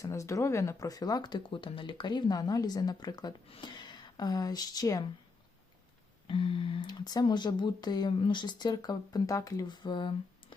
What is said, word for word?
на здоров'я, на профілактику, там, на лікарів, на аналізи, наприклад. Ще це може бути, ну, шестірка пентаклів